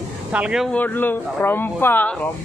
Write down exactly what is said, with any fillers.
తలకే పోట్లు రొంప